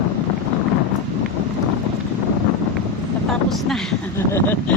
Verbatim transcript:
Natapos na.